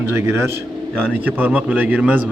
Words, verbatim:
girer. Yani iki parmak bile girmez bu.